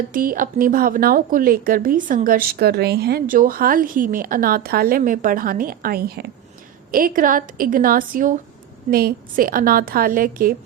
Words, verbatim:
पति अपनी भावनाओं को लेकर भी संघर्ष कर रहे हैं, जो हाल ही में अनाथालय में पढ़ाने आई हैं। एक रात इग्नासियो ने से अनाथालय के